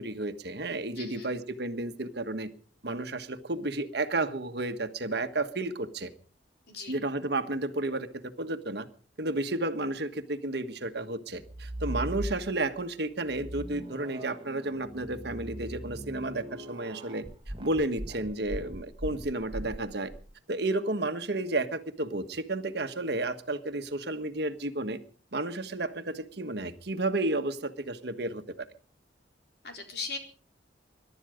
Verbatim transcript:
তৈরি হয়েছে। হ্যাঁ? এই যে হুম, হুম। ডিভাইস ডিপেন্ডেন্সি এর কারণে মানুষ আসলে খুব বেশি একা হ হয়ে যাচ্ছে বা একা ফিল করছে। জি। যেটা হয়তোবা আপনাদের পরিবারের ক্ষেত্রে প্রযোজ্য না। কিন্তু বেশিরভাগ মানুষের ক্ষেত্রে কিন্তু এই বিষয়টা হচ্ছে। তো মানুষ আসলে এখন সেইখানে যদি ধরুন এই যে আপনারা যেমন আপনাদের ফ্যামিলিতে যেকোনো সিনেমা দেখার সময় আসলে বলে নিচ্ছেন যে উম কোন সিনেমাটা দেখা যায়। তো এইরকম মানুষের এই যে একাকিত্ব বোধ সেখান থেকে আসলে আজকালকার এই সোশ্যাল মিডিয়ার জীবনে মানুষ আসলে আপনার কাছে কি মনে হয়? কিভাবে এই অবস্থা থেকে আসলে বের হতে পারে? আচ্ছা তো সে